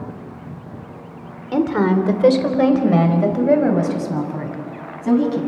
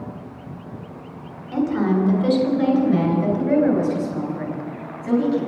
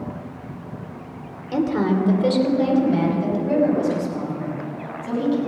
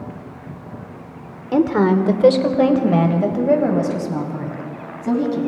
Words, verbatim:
In time, the fish complained to man that the river was too small for it, so he came.